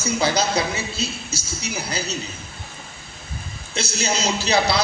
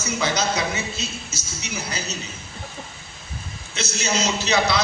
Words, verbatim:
पैदा करने की स्थिति में है ही नहीं, इसलिए हम मुठिया तान